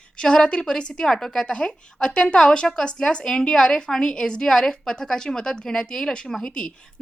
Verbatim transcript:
शहरातील परिस्थिती आटोक्यात आहे. अत्यंत आवश्यक असल्यास एन डी आर एफ आणि एस डी आर एफ पथकाची मदत घेण्यात येईल अशी माहिती